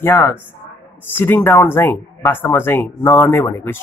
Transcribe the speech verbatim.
यहाँ sitting down चाहिँ वास्तवमा चाहिँ नगर्ने भनेको